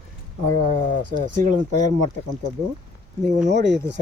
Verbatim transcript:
ಸಸಿಗಳನ್ನು ತಯಾರು ಮಾಡ್ತಕ್ಕಂಥದ್ದು. ನೀವು ನೋಡಿ ಇದು